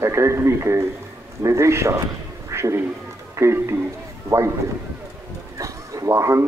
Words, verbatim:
academy के निदेशक श्री के टी वाइद्य, वाहन